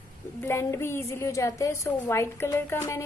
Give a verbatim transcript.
Blend भी easily हो जाता है। सो व्हाइट कलर का मैंने